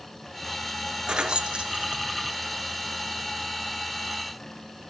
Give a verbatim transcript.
(no speech)